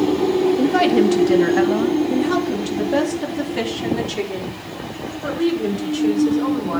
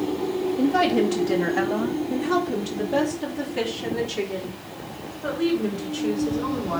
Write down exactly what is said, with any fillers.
Invite him to dinner, Ella, and help him to the best of the fish and the chicken, but leave him to choose his own one.